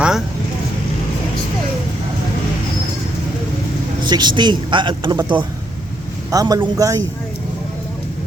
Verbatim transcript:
Ha? sixty. Ah, ano ba to? Ah, malunggay.